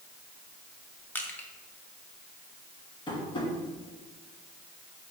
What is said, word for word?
(no speech)